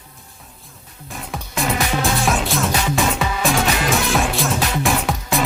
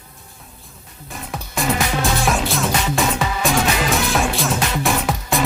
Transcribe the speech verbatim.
(no speech)